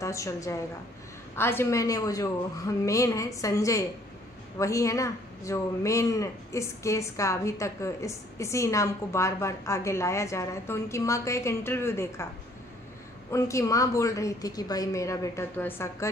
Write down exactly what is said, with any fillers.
पता चल जाएगा। आज मैंने वो जो मेन है संजय, वही है ना जो मेन इस केस का अभी तक इस इसी नाम को बार बार आगे लाया जा रहा है, तो उनकी माँ का एक इंटरव्यू देखा। उनकी माँ बोल रही थी कि भाई मेरा बेटा तो ऐसा कर